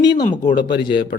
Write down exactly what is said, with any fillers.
ഇനി നമുക്കിവിടെ പരിചയപ്പെടാം